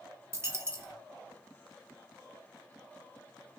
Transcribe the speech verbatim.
(no speech)